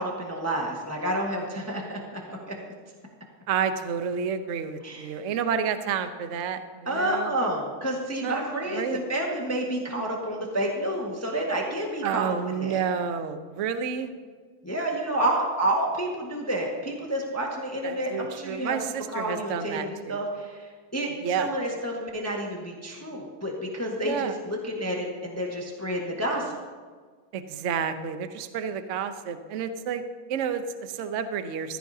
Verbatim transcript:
up in no lies. Like, I don't have time. I don't have the time. I totally agree with you. Ain't nobody got time for that, you know? Uh-uh. 'Cause see, my Not friends and crazy. family may be caught up on the fake news, so they're not getting me caught up Oh, in that. no. Really? Yeah, you know, all all people do that. People that's watching the That's internet, so I'm sure true. you My have people sister call has you and done tell that you too. stuff. It some Yeah. of that stuff may not even be true, but because they Yeah. just looking at it and they're just spreading the gossip. Exactly. They're just spreading the gossip, and it's like, you know, it's a celebrity or